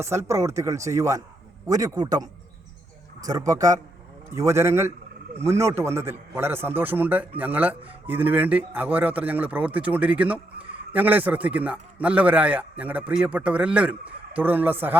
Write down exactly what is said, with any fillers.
സൽപ്രവൃത്തികൾ ചെയ്യുവാൻ ഒരു കൂട്ടം ചെറുപ്പക്കാർ, യുവജനങ്ങൾ മുന്നോട്ട് വന്നതിൽ വളരെ സന്തോഷമുണ്ട്. ഞങ്ങൾ ഇതിനുവേണ്ടി അഹോരാത്രം ഞങ്ങൾ പ്രവർത്തിച്ചു കൊണ്ടിരിക്കുന്നു. ഞങ്ങളെ ശ്രദ്ധിക്കുന്ന നല്ലവരായ ഞങ്ങളുടെ പ്രിയപ്പെട്ടവരെല്ലാവരും തുടർന്നുള്ള സഹായം